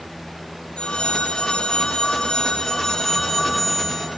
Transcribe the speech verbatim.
(no speech)